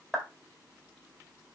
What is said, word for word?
(no speech)